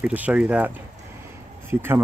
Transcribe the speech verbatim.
To show you that if you come